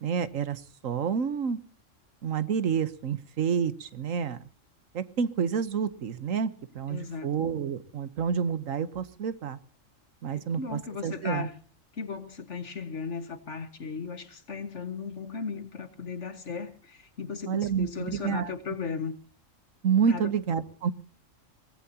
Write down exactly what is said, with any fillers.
né, era só um um adereço, um enfeite, né. É que tem coisas úteis, né, que para onde Exato. for, para onde eu mudar eu posso levar, mas eu Que não bom posso que você exagerar. está que bom que você está enxergando essa parte aí, eu acho que você está entrando num bom caminho para poder dar certo e você Olha, conseguir muito solucionar obrigada. teu problema. Muito Nada obrigada.